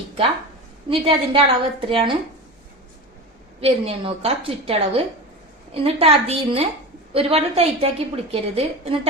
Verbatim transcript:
എന്നിട്ട് അതിന്റെ അളവ് എത്രയാണ് വരുന്നതെന്ന് നോക്കാം. ചുറ്റളവ്. എന്നിട്ട് അതിൽ നിന്ന് ഒരുപാട് ടൈറ്റ് ആക്കി പിടിക്കരുത്. എന്നിട്ട്